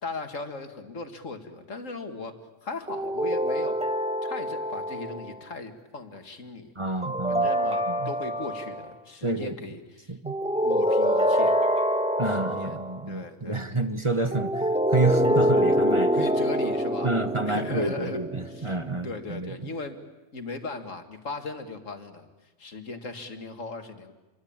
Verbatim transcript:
大大小小有很多的挫折，但是呢，我还好，我也没有太把这些东西太放在心里。啊，反正嘛都会过去的，时间可以抹平一切。嗯，对对，你说的很很有道理，还蛮很有哲理是吧？嗯，还蛮嗯嗯，对对对，因为你没办法，你发生了就发生了，时间在十年后、二十年